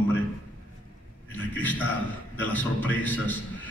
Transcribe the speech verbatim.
en el cristal de las sorpresas